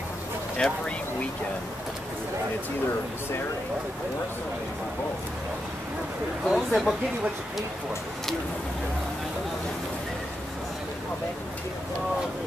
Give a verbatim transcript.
every weekend. It's either Saturday or Sunday or both. Well, he said, we'll give you what you paid for.